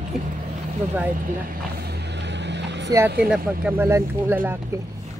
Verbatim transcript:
Babae na. Si ate na pagkamalan kong lalaki.